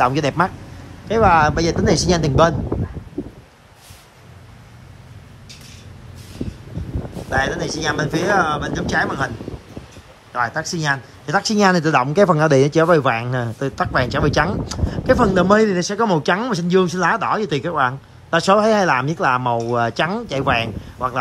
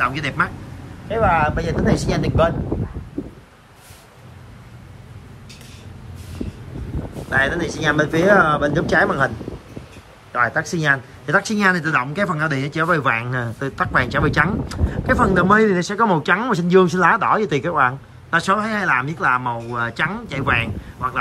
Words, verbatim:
tạo cho đẹp mắt. Thế và bây giờ tính này sẽ nhanh từng bên. Đây, tính này sẽ nhanh bên phía bên góc trái màn hình. Rồi tắt xi nhan. Thì tắt xi nhan thì tự động cái phần Audi nó trở về vàng, từ tắt vàng trở về trắng. Cái phần đờ mi thì nó sẽ có màu trắng, màu xanh dương, xanh lá, đỏ như tùy các bạn. Đa số thấy hay làm nhất là màu trắng chạy vàng hoặc là